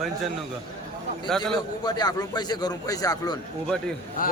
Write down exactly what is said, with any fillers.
पंच्याण्णव का दाताला उभाटी आखलून पैसे घरून पैसे आखलून उभाटी